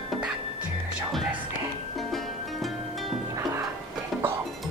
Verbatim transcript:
卓球場ですね。今は結構